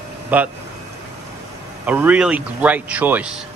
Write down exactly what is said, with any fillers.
But a really great choice.